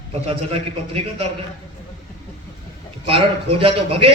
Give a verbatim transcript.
पता चला कि पत्नी का दर्द है, तो कारण खोजा तो भगे।